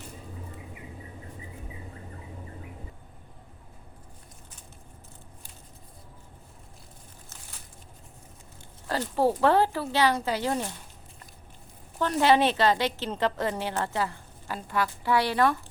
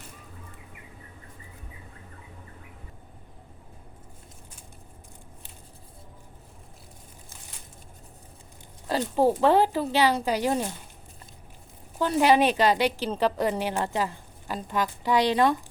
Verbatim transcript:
เอิ้นปลูกเบิดทุกอย่างแต่อยู่นี่คนแถวนี้ก็ได้กินกับเอิ้นนี่ล่ะจ้ะอันผักไทยเนาะ